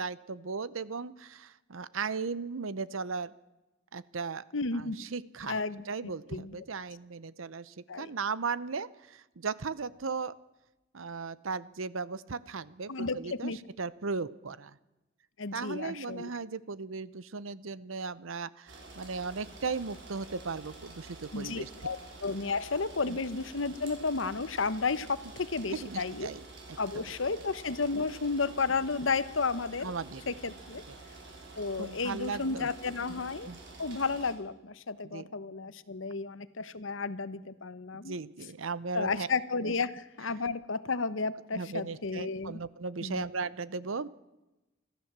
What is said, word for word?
দায়িত্ববোধ এবং আ আইন মেনে চলার একটা হুম, আ হুম। শিক্ষা। এটাই একদমই বলতে ঠিক হবে যে বলেছেন। আইন মেনে চলার শিক্ষা। তাই। না মানলে যথাযথ আ তার যে ব্যবস্থা থাকবে প্রচলিত পদক্ষেপ নিতে সেটার প্রয়োগ করা। আ জি, তাহলেই মনে আসলেই। হয় যে পরিবেশ দূষণের জন্য আমরা মানে অনেকটাই মুক্ত হতে পারবো প দূষিত জি, পরিবেশ থেকে। একদমই। আসলে পরিবেশ দূষণের জন্য তো মানুষ আমরাই সবথেকে সবথেকে বেশি বেশি দায়ী। দায়ী। একদম। অবশ্যই। তো সেজন্য সুন্দর করারও দায়িত্ব আমাদের আমাদের। সেক্ষেত্রে। জি। তো খুব এই ভাল দূষণ লাগলো। যাতে না হয় খুব ভালো লাগলো আপনার সাথে জি। কথা বলে আসলেই অনেকটা সময় আড্ডা দিতে পারলাম। জি, জি। তো আমারও থ্যাংক আশা ইউ। করি আবার কথা হবে কথা আপনার হবে সাথে। নিশ্চয়ই। অন্য কোনো বিষয়ে হুম। আমরা আড্ডা দেব।